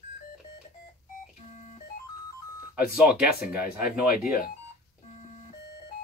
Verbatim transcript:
This is all guessing, guys. I have no idea.